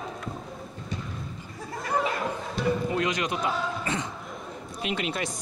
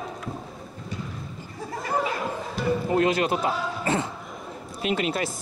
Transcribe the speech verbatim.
お、用事が取った。ピンクに返す。